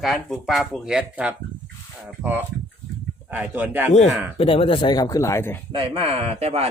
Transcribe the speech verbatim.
การปลูกปลาปลูกเห็ดครับเพราะไอ้ส่วนยางนาไปได้มาแต่ไสครับคือหลายแท้ได้มาแต่บ้าน